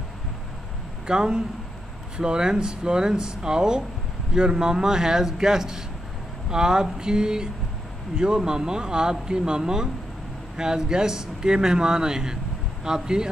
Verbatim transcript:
कम Florence, Florence आओ, your mama has guest, आपकी your मामा आपकी मामा हैज़ गेस्ट के मेहमान आए हैं, आपकी